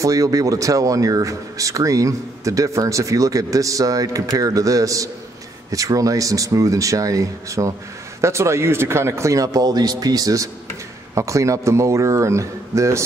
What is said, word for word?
Hopefully you'll be able to tell on your screen the difference. If you look at this side compared to this, it's real nice and smooth and shiny. So that's what I use to kind of clean up all these pieces. I'll clean up the motor and this.